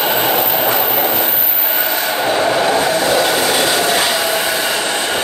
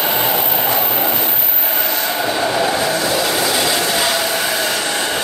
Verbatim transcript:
(no speech)